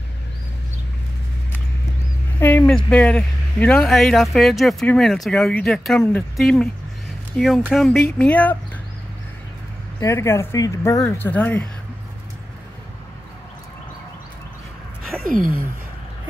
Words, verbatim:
Hey, Miss Betty, you done ate. I fed you a few minutes ago. You just coming to feed me. You gonna come beat me up? Daddy gotta feed the birds today. Hey.